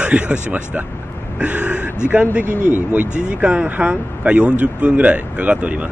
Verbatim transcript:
それをしました。時間的にもういちじかんはんかよんじゅっぷんぐらいかかっております。